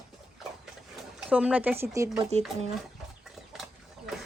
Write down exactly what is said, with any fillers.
สมเราจะสิติดบ่ติดนี่นะ